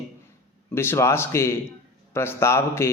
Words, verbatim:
विश्वास के प्रस्ताव के